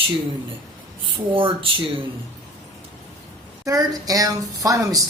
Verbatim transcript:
tune, fortune. Third and final mistake.